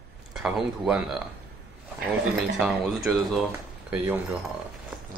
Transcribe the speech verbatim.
卡通图案的、啊，我是没差，我是觉得说可以用就好了。